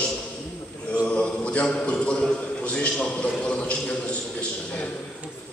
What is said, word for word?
Водян перетворив позичну оператора на чотирнадцять тисяч.